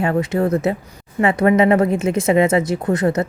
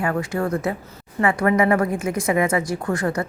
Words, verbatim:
ह्या गोष्टी होत होत्या. नातवंडांना बघितलं की सगळ्याच आजी खुश होतात.